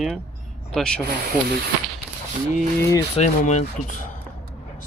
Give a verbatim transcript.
те, що виходить. І цей момент тут